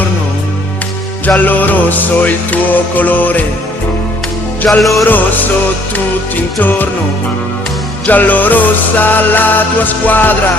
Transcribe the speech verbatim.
Giallo rosso il tuo colore, giallo rosso tutti intorno, giallo rossa la tua squadra,